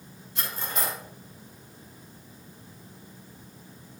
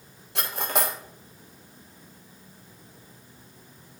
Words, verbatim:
(no speech)